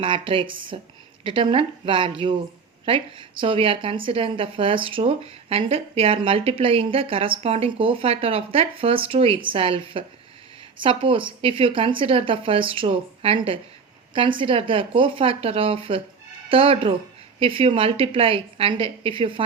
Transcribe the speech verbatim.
matrix. Determinant value, right? So we are considering the first row and we are multiplying the corresponding cofactor of that first row itself. Suppose if you consider the first row and consider the cofactor of third row, if you multiply and if you find